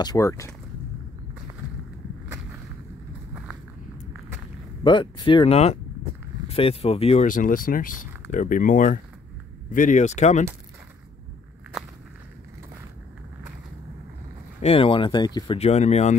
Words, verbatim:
That's worked. But fear not, faithful viewers and listeners, there will be more videos coming. And I want to thank you for joining me on